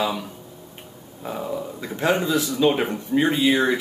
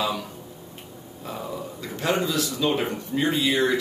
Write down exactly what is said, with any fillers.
Um, uh, the competitiveness is no different from year to year.